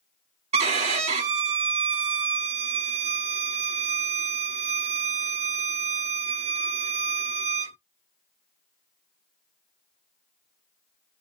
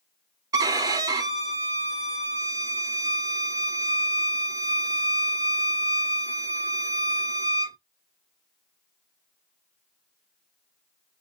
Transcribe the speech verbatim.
(no speech)